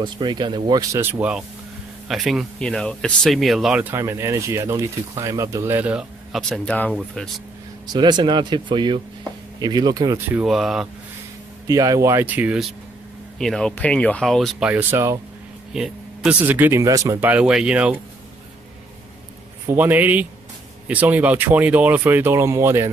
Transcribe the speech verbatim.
was very good and it works as well. I think, you know, it saved me a lot of time and energy. I don't need to climb up the ladder ups and down with this. So that's another tip for you. If you're looking to uh, D I Y tools, you know, paint your house by yourself, yeah, this is a good investment. By the way, you know, for one eighty, it's only about twenty dollars, thirty dollars more than